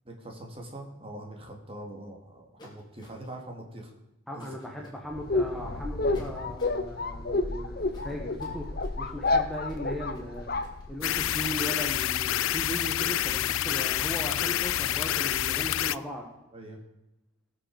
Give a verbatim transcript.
بيك مساسة أو أمين خطاب أو حمود طيخة. أنا بعرف حمود طيخة. انا بحب حمد حمد فاجر صوته مش محتاج بقى ايه اللي هي الاوتو تيون ولا في فيديو كده. هو وعشان صوته برضه بيغنوا مع بعض. ايوه